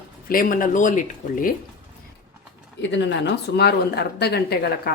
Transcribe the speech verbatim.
ಫ್ಲೇಮನ್ನು ಲೋಲಿ ಇಟ್ಕೊಳ್ಳಿ. ಇದನ್ನು ನಾನು ಸುಮಾರು ಒಂದು ಅರ್ಧ ಗಂಟೆಗಳ ಕಾಲ